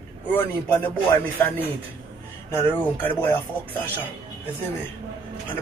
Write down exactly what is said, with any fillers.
running on the boy, Mister Neat. Now the room, because the boy a fuck Sasha. You see me?